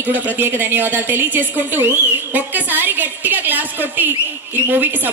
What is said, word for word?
కూడా ప్రత్యేక ధన్యవాదాలు తెలియజేసుకుంటూ ఒక్కసారి గట్టిగా క్లాస్ కొట్టి ఈ మూవీకి